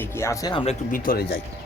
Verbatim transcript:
কি আছে, আমরা একটু ভিতরে যাই।